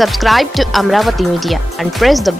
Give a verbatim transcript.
Subscribe to Amravati Media and press the